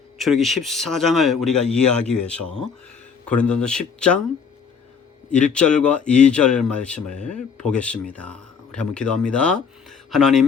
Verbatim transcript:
출애굽기 십사 장을 우리가 이해하기 위해서 고린도전서 십 장 일 절과 이 절 말씀을 보겠습니다. 우리 한번 기도합니다. 하나님,